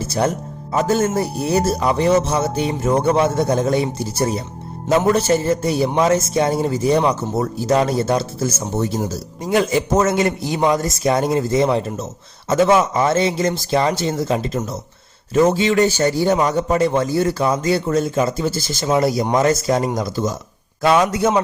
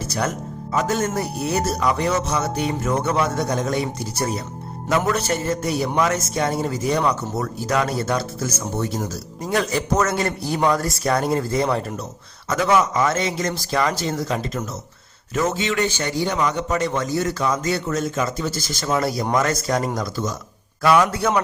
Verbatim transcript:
ാൽ അതിൽ നിന്ന് ഏത് അവയവഭാഗത്തെയും രോഗബാധിത കലകളെയും തിരിച്ചറിയാം. നമ്മുടെ ശരീരത്തെ എം ആർ ഐ സ്കാനിങ്ങിന് വിധേയമാക്കുമ്പോൾ ഇതാണ് യഥാർത്ഥത്തിൽ സംഭവിക്കുന്നത്. നിങ്ങൾ എപ്പോഴെങ്കിലും ഈ മാതിരി സ്കാനിങ്ങിന് വിധേയമായിട്ടുണ്ടോ? അഥവാ ആരെയെങ്കിലും സ്കാൻ ചെയ്യുന്നത് കണ്ടിട്ടുണ്ടോ? രോഗിയുടെ ശരീരമാകപ്പാടെ വലിയൊരു കാന്തിക കുഴലിൽ കടത്തിവെച്ച ശേഷമാണ് എം ആർ ഐ സ്കാനിംഗ് നടത്തുക. കാന്തിക